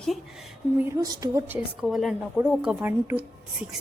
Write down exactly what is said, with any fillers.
మీరు స్టోర్ చేసుకోవాలన్నా కూడా ఒక వన్ టు సిక్స్